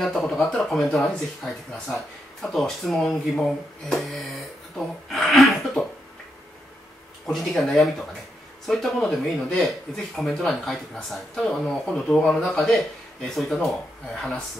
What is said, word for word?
やったことがあったらコメント欄にぜひ書いてください。あと質問、疑問、えー、あとちょっと個人的な悩みとかね、そういったものでもいいので、ぜひコメント欄に書いてください。多分あの今度動画の中で、えー、そういったのを話す